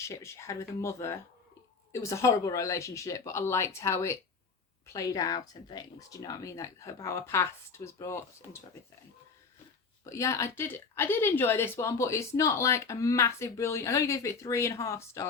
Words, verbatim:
she had with her mother. It was a horrible relationship, but I liked how it played out and things. Do you know what I mean? Like her, how her past was brought into everything. But yeah, I did I did enjoy this one, but it's not like a massive brilliant. I only gave it three and a half stars.